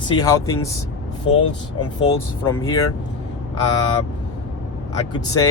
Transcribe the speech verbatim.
see how things falls unfolds from here. Uh, I could say